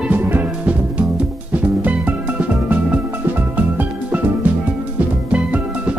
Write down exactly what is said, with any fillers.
(no speech)